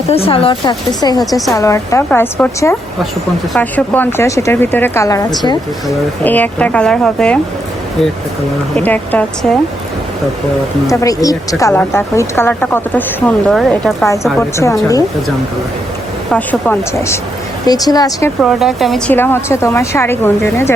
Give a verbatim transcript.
তো সালোয়ার থাকতেছে, এই হচ্ছে সালোয়ারটা, প্রাইস পড়ছে পাঁচশো পঞ্চাশ। এটার ভিতরে কালার আছে, এই একটা কালার হবে, এটা একটা আছে, তারপরে ইট কালার। দেখো ইট কালারটা কতটা সুন্দর, এটা প্রাইসও পড়ছে অনলি পাঁচশো পঞ্চাশ। এই ছিল আজকের প্রোডাক্ট। আমি ছিলাম হচ্ছে তোমার শাড়ি গুঞ্জনে।